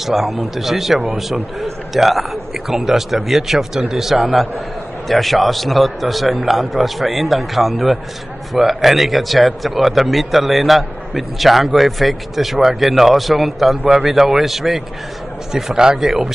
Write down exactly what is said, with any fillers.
Und das ist ja was. Und der kommt aus der Wirtschaft und ist einer, der Chancen hat, dass er im Land was verändern kann. Nur vor einiger Zeit war der Mitterlehner mit dem Django-Effekt, das war genauso und dann war wieder alles weg. Das ist die Frage, ob